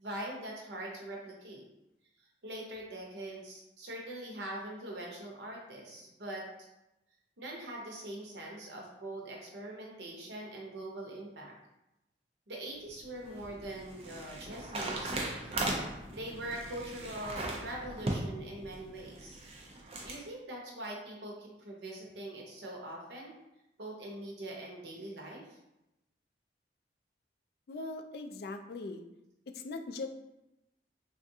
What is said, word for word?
vibe that's hard to replicate. Later decades certainly have influential artists, but none had the same sense of bold experimentation and global impact. The eighties were more than uh, just music, they were a cultural revolution in many ways. Do you think that's why people keep revisiting it so often, both in media and daily life? Well, exactly. It's not just